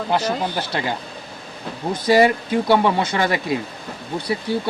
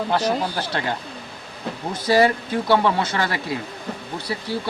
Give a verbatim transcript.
পাঁচশো পঞ্চাশ টাকা। বুটসের কিউকাম্বার মশলাজা ক্রিম, বুটসের কিউকাম্বার